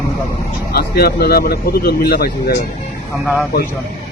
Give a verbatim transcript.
আজকে আপনারা মানে কতজন মিল্লা পাইছেন জায়গায়? আমরা কয়জন।